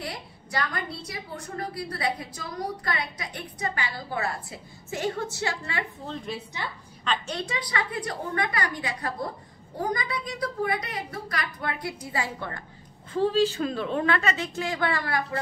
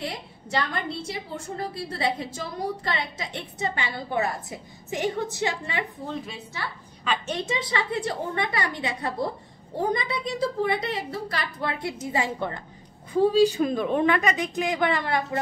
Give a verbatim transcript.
জামার নিচের পোর্শনেও কিন্তু দেখেন চমৎকার একটা এক্সট্রা প্যানেল করা আছে। তো এই হচ্ছে আপনার ফুল ড্রেসটা। আর এইটার সাথে যে ওড়নাটা আমি দেখাবো, ওড়নাটা কিন্তু পুরাটাই একদম কাট ওয়ার্কের ডিজাইন করা, খুবই সুন্দর। ওড়নাটা দেখলে এবার আমার আপুরা